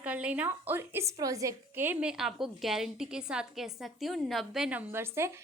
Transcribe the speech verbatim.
कर लेना। और इस प्रोजेक्ट के मैं आपको गारंटी के साथ कह सकती हूँ नब्बे नंबर से